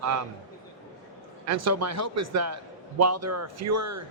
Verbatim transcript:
Um, and so my hope is that while there are fewer